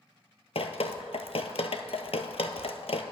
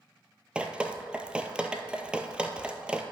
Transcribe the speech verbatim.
(no speech)